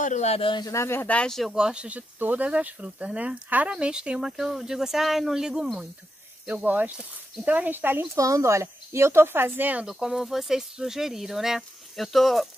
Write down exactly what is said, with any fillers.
adoro laranja. Na verdade, eu gosto de todas as frutas, né? Raramente tem uma que eu digo assim, ah, não ligo muito. Eu gosto. Então, a gente tá limpando, olha. E eu tô fazendo como vocês sugeriram, né? Eu tô